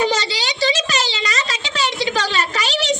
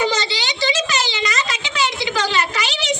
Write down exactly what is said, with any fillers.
போகும்போது துணி பையிலனா கட்டப்பை எடுத்துட்டு போங்க. கை வீசி